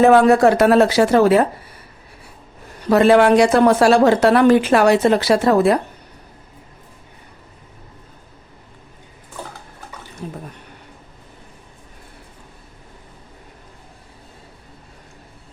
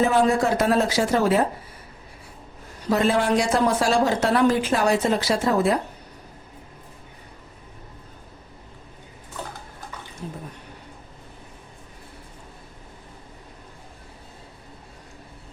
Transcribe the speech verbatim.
भरल्या वांग्या करताना लक्षात राहू द्या, भरल्या वांग्याचा मसाला भरताना मीठ लावायचं लक्षात राहू द्या. हे बघा,